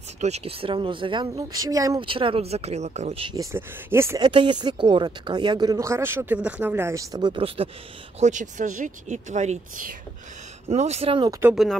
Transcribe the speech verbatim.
Цветочки все равно завянут. Ну, в общем, я ему вчера рот закрыла, короче. Если, если, это если коротко. Я говорю, ну хорошо, ты вдохновляешь, с тобой просто хочется жить и творить. Но все равно, кто бы нам